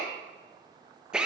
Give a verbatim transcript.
(no speech)